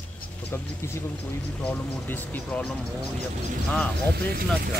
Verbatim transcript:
तो कभी भी किसी को भी कोई भी प्रॉब्लम हो, डिस्क की प्रॉब्लम हो या कोई भी, हाँ ऑपरेट ना करा